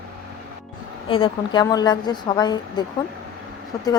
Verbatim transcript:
এই দেখুন কেমন লাগছে সবাই দেখুন, সত্যি